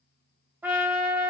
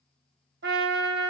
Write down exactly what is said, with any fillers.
(no speech)